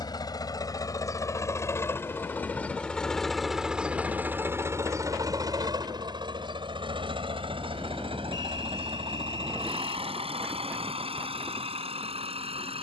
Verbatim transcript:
(no speech)